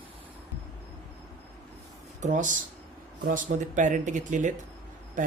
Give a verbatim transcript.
Cross क्रॉसमध्ये parent घेतलेले आहेत.